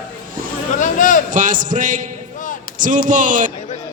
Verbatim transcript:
Fast break. Two points.